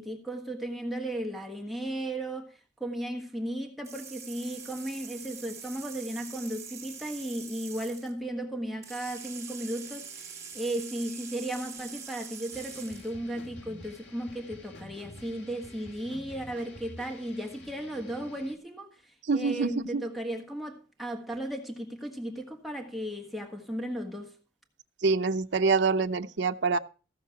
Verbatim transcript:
ticos, tú teniéndole dar dinero, comida infinita, porque si comen, ese, su estómago se llena con dos pipitas y, y igual están pidiendo comida cada cinco minutos. Eh, sí, sí sería más fácil para ti, yo te recomiendo un gatico, entonces como que te tocaría así decidir a ver qué tal, y ya si quieren los dos, buenísimo, eh, te tocaría como adoptarlos de chiquitico chiquitico para que se acostumbren los dos. Sí, necesitaría doble energía para